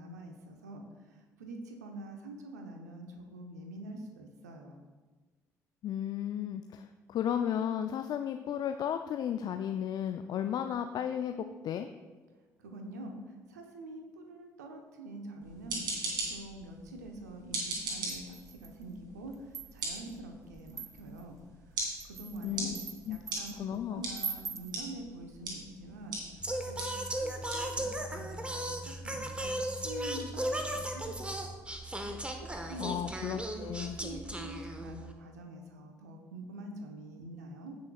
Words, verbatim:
남아 있어서 부딪히거나 상처가 나면 조금 예민할 수도 있어요. 음, 그러면 사슴이 뿔을 떨어뜨린 자리는 얼마나 빨리 회복돼? 그건요, 사슴이 뿔을 떨어뜨린 자리는 보통 며칠에서 이주 사이에 낙지가 생기고 자연스럽게 막혀요. 그동안은 음, 약간 그렇구나. 아프거나 민감해 보일 수는 있지만 Jingle bell, jingle bell, jingle all the way. Oh, what fun it is to ride in a one-horse open sleigh. Santa Claus is 어, coming 그렇지. to town. 과정에서 더 궁금한 점이 있나요?